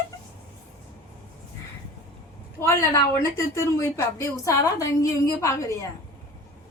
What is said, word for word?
போடல நான் உடனே திரும்ப இப்ப அப்படியே உசாரா தங்கி இங்கேயும் பாக்குறியா?